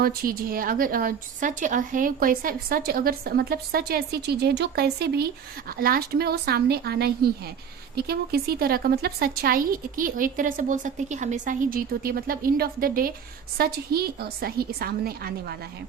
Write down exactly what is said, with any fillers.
चीज है, अगर सच है कैसा सच, अगर मतलब सच ऐसी चीज है जो कैसे भी लास्ट में वो सामने आना ही है, ठीक है। वो किसी तरह का मतलब सच्चाई की एक तरह से बोल सकते हैं कि हमेशा ही जीत होती है, मतलब एंड ऑफ द डे सच ही सही सामने आने वाला है।